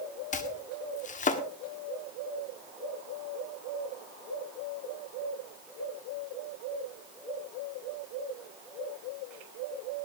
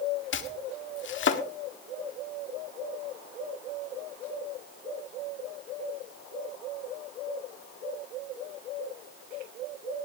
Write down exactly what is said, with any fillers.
(no speech)